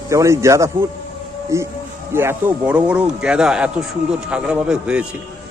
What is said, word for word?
যেমন এই গাঁদা ফুল, এই এত বড় বড় গাঁদা এত সুন্দর ঝাঁকড়াভাবে হয়েছে।